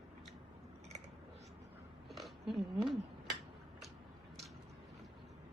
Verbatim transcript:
Mm-hmm.